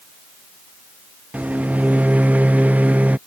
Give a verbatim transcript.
(no speech)